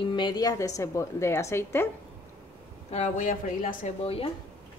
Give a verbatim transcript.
y medias de, de aceite. Ahora voy a freír la cebolla.